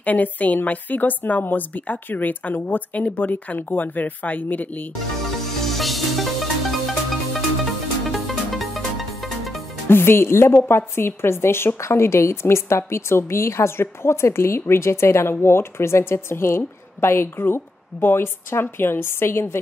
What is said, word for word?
anything, my figures now must be accurate and what anybody can go and verify immediately. The Labour Party presidential candidate, Mister Peter Obi, has reportedly rejected an award presented to him by a group, Boys Champions, saying the